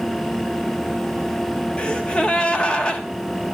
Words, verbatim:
(no speech)